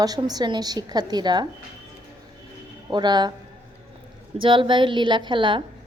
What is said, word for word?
দশম শ্রেণীর শিক্ষার্থীরা ওরা জলবায়ুর লীলা খেলা